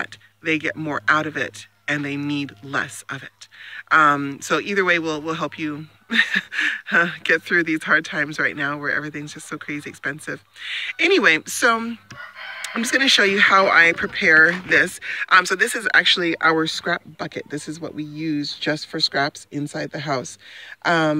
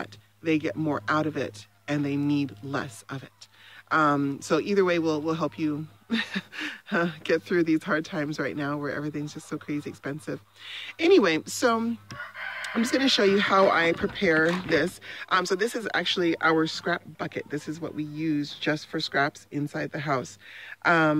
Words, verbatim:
that they get more out of it and they need less of it. Um, so either way will will help you get through these hard times right now where everything's just so crazy expensive. Anyway, so I'm just going to show you how I prepare this. Um, so this is actually our scrap bucket. This is what we use just for scraps inside the house. Um,